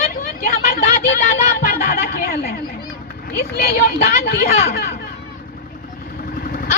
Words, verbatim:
कि हमार दादी दादा परदादा के हले, इसलिए योगदान दिया।